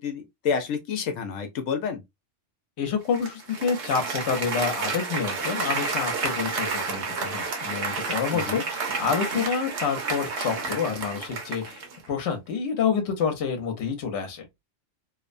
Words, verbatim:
তে আসলে কি শেখানো হয় একটু বলবেন? এসব কর্মসূচি থেকে চাপ মোকাবেলা, আবেগ নিয়ন্ত্রণ আর হচ্ছে আত্মবিশ্বাস গড়ে তুলতে হয়। নিয়মিত হু, পরামর্শ, হু। আলোচনা, তারপর চক্র আর মানসিক যে প্রশান্তি, এটাও কিন্তু চর্চা এর মধ্যেই চলে আসে।